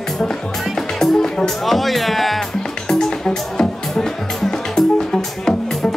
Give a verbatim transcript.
Oh yeah.